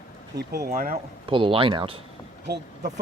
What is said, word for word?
Can you pull the line out? Pull the line out? Pull the